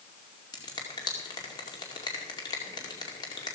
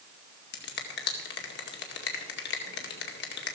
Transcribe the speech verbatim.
(no speech)